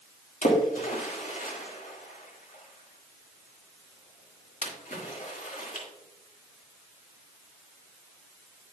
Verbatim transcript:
(no speech)